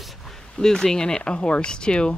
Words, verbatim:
losing an, a horse too.